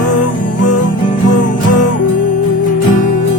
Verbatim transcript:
(no speech)